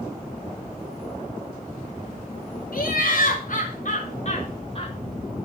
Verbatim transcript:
(no speech)